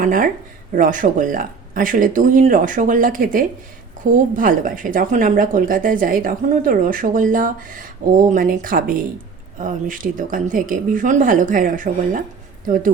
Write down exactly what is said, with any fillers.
আনার রসগোল্লা। আসলে তুহিন রসগোল্লা খেতে খুব ভালোবাসে। যখন আমরা কলকাতায় যাই তখনও তো রসগোল্লা ও মানে খাবেই মিষ্টির দোকান থেকে, ভীষণ ভালো খায় রসগোল্লা। তো